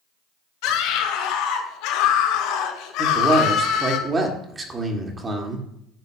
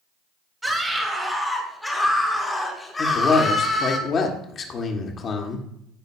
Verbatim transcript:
"The water's quite wet," exclaimed the Clown.